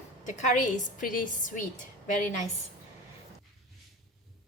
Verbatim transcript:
The curry is pretty sweet, very nice.